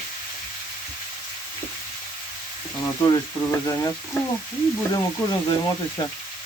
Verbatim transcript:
Анатолійович привезе м'яско і будемо кожен займатися